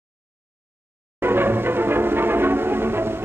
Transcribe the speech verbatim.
(no speech)